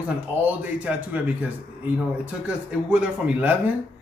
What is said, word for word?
an all-day tattoo guy because, you know, it took us, it, we were there from eleven